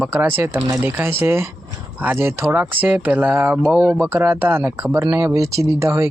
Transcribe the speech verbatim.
બકરા છે તમને દેખાય છે. આજે થોડાક છે, પહેલાં બહુ બકરા હતા અને ખબર નહીં વેચી દીધા હોય